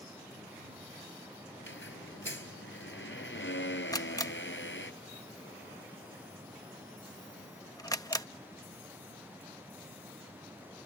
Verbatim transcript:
(no speech)